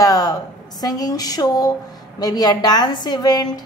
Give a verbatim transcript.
a singing show, maybe a dance event,